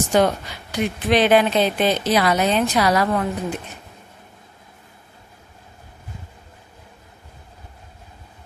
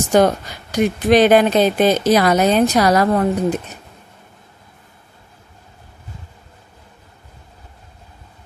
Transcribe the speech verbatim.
తో ట్రిప్ వేయడానికైతే ఈ ఆలయం చాలా బాగుంటుంది.